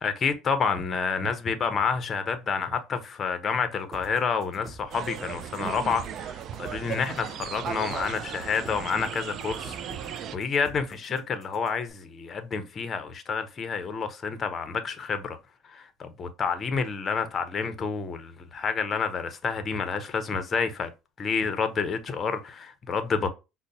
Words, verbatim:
أكيد طبعا. آه، ناس بيبقى معاها شهادات. ده أنا حتى في جامعة القاهرة وناس صحابي كانوا في سنة رابعة وقالوا لي إن إحنا اتخرجنا ومعانا الشهادة ومعانا كذا كورس، ويجي يقدم في الشركة اللي هو عايز يقدم فيها أو يشتغل فيها يقول له أصل أنت ما عندكش خبرة. طب والتعليم اللي أنا اتعلمته والحاجة اللي أنا درستها دي ملهاش لازمة إزاي؟ فليه رد ال إتش آر برد